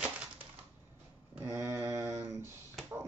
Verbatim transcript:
And oh,